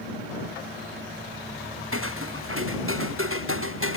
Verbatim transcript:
(no speech)